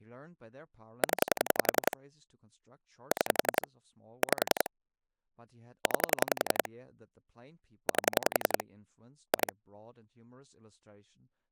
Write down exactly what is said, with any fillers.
He learned by their parlance and Bible phrases to construct short sentences of small words. But he had all along the idea that the plain people are more easily influenced by a broad and humorous illustration